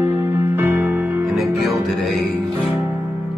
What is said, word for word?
In a gilded age,